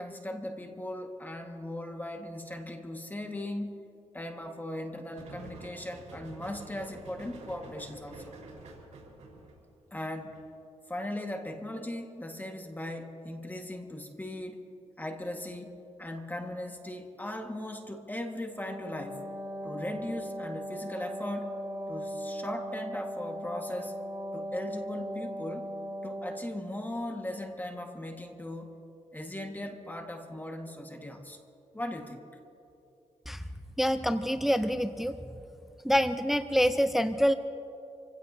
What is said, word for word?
instruct the people and worldwide instantly to saving time of uh, internal communication and must as important cooperations also. And finally, the technology the saves by increasing to speed, accuracy, and convenience almost to every find to life to reduce and physical effort to shorten of a process to eligible people to achieve more lesson time of making to essential part of modern society also. What do you think? Yeah, I completely agree with you. The internet plays a central